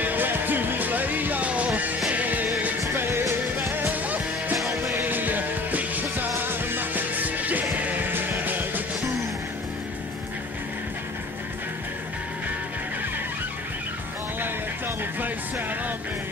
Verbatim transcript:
Where do we lay your eggs, baby? Tell me, because I'm scared. I'll lay a double bass out on me.